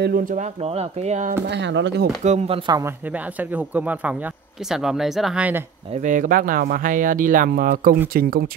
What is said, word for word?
Luôn cho bác đó là cái mã hàng, đó là cái hộp cơm văn phòng này. Thì bác sẽ cái hộp cơm văn phòng nhá. Cái sản phẩm này rất là hay này. Đấy, về các bác nào mà hay đi làm công trình công